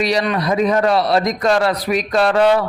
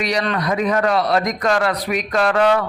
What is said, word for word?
N Harihara ಅಧಿಕಾರ ಸ್ವೀಕಾರ.